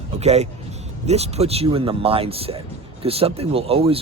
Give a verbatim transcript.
okay? This puts you in the mindset, because something will always